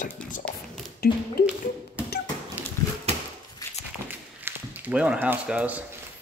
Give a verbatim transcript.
take these off. Doop, doop, doop, doop. Way on a house, guys.